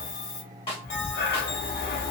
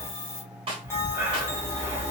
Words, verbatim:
(no speech)